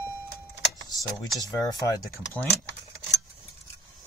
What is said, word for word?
So we just verified the complaint.